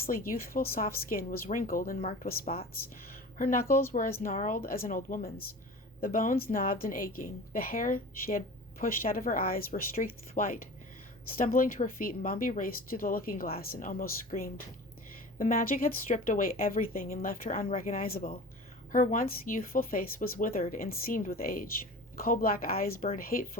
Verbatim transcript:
youthful soft skin was wrinkled and marked with spots. Her knuckles were as gnarled as an old woman's. The bones knobbed and aching. The hair she had pushed out of her eyes were streaked with white. Stumbling to her feet, Mombi raced to the looking-glass and almost screamed. The magic had stripped away everything and left her unrecognizable. Her once youthful face was withered and seamed with age. Coal-black eyes burned hatefully